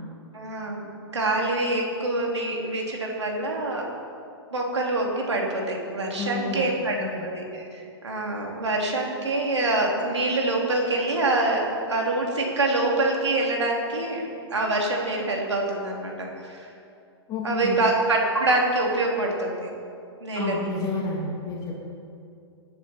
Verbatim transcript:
ఆ! గాలి ఎక్కువ వీ వీచడం వల్ల మొక్కలు వంగి పడిపోతాయి. వర్షానికే ఏం ఓహ్! పడవది. ఆ! వర్షానికే ఆహ్, నీళ్లు లోపలికెళ్ళి ఆహ్, ఆ రూట్స్ ఇంకా లోపలికి ఎళ్ళడానికి ఆ వర్షం నీరు హెల్ప్ అవుతుందనమాట. అవి ఓకే. బాగా పట్టుకోవడానికి ఉపయోగపడుతుంది నేలని. అవును. నిజమేనండి మీరు చెప్పింది.